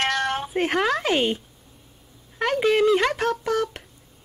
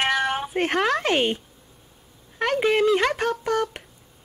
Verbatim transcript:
Hello. Say hi. Hi, Grammy. Hi, Pop Pop.